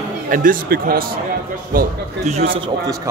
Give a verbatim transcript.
And this is because, well, the users of this car